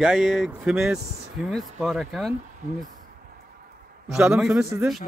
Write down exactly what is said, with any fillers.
Gayik, fimiz. Fimiz bor ekan. Fimiz. Ushladim fimiz sizda?